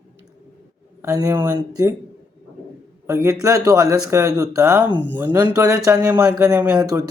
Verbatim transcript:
आणि म्हणते बघितलं, तू आलास करत होता म्हणून तुला चांगले मार्क नाही मिळत होते.